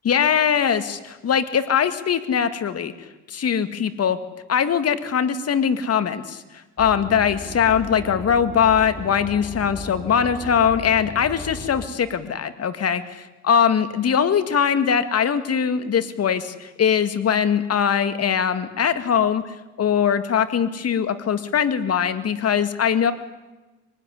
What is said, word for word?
Yes. Like if I speak naturally to people, I will get condescending comments um, that I sound like a robot. Why do you sound so monotone? And I was just so sick of that. Okay. Um, the only time that I don't do this voice is when I am at home or talking to a close friend of mine because I know